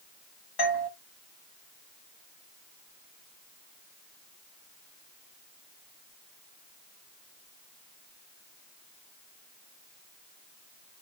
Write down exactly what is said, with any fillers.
(no speech)